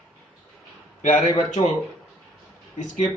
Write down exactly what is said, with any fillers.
प्यारे बच्चों, इसके